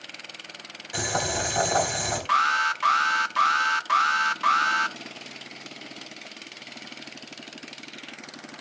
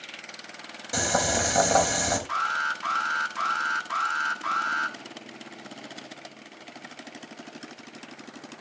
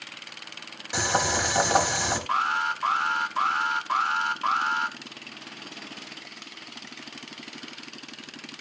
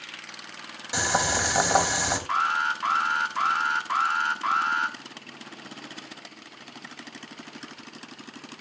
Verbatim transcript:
(no speech)